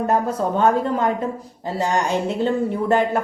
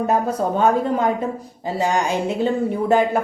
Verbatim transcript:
ഉണ്ടാകുമ്പോൾ സ്വാഭാവികമായിട്ടും എന്തെങ്കിലും ന്യൂഡായിട്ടുള്ള